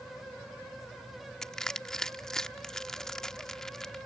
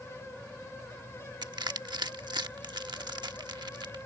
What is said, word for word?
(no speech)